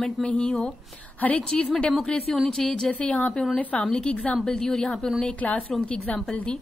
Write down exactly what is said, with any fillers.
में ही हो। हर एक चीज में डेमोक्रेसी होनी चाहिए। जैसे यहाँ पे उन्होंने फैमिली की एग्जांपल दी और यहाँ पे उन्होंने एक क्लासरूम की एग्जांपल दी।